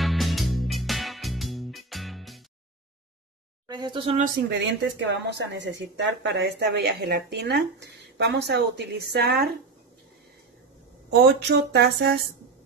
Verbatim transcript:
Pues estos son los ingredientes que vamos a necesitar para esta bella gelatina. Vamos a utilizar ocho tazas